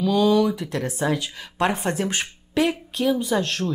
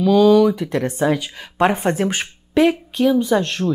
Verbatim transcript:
muito interessante para fazermos pequenos ajustes